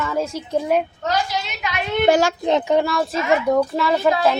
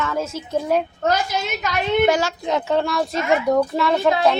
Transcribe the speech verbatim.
ਆ ਰਹੇ ਸੀ ਕਿੱਲੇ ਪਹਿਲਾਂ ਇੱਕ ਕਨਾਲ ਸੀ, ਫਿਰ ਦੋ ਕਨਾਲ, ਫਿਰ ਤਿੰਨ